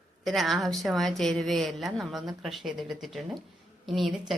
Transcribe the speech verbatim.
ഇതിന് ആവശ്യമായ ചേരുവയെല്ലാം നമ്മളൊന്ന് ക്രഷ് ചെയ്തെടുത്തിട്ടുണ്ട്. ഇനി ഇത്